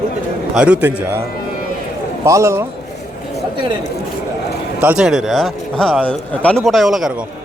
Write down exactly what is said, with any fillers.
அறுபத்தஞ்சா? பாலெல்லாம் தலைச்சங்கடையா? கண்ணு போட்டால் எவ்வளோக்கா இருக்கும்?